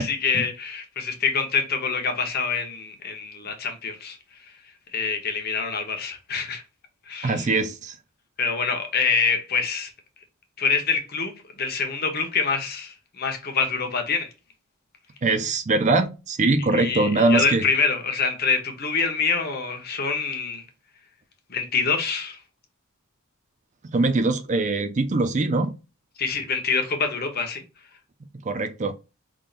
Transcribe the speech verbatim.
Así que pues estoy contento con lo que ha pasado en, en la Champions, eh, que eliminaron al Barça. Así es. Pero bueno, eh, pues tú eres del club, del segundo club que más, más Copas de Europa tiene. Es verdad, sí, correcto. Y Nada yo más del que... primero. O sea, entre tu club y el mío son veintidós. Son veintidós eh, títulos, sí, ¿no? Sí, sí, veintidós Copas de Europa, sí. Correcto.